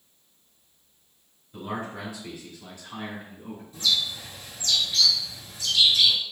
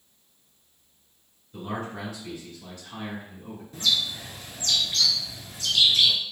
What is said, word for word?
The large brown species likes higher and open.